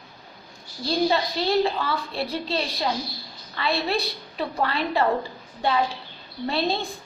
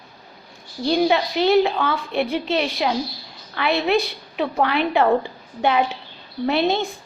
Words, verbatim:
In the field of education, I wish to point out that many